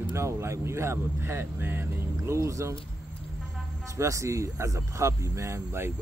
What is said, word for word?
You know, like when you have a pet, man, and you lose them, especially as a puppy, man, like